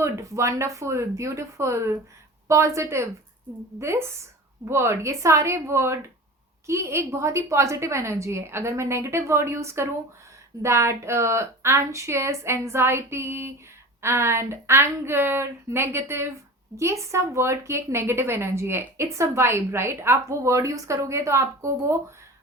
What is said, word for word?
Good, wonderful, beautiful, positive, this word, ये सारे word की एक बहुत ही पॉजिटिव एनर्जी है. अगर मैं नेगेटिव वर्ड यूज़ करूँ, that anxious, anxiety and anger, negative, ये सब वर्ड की एक नेगेटिव एनर्जी है. It's a vibe, right? आप वो वर्ड यूज़ करोगे तो आपको वो